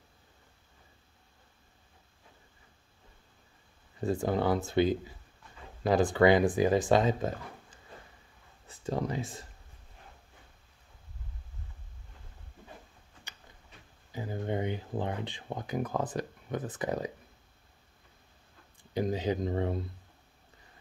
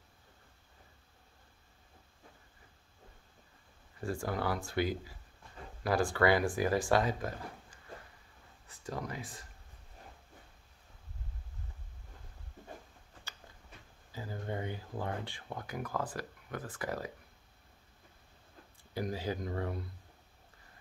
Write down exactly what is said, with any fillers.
has its own ensuite. Not as grand as the other side, but still nice. And a very large walk-in closet with a skylight in the hidden room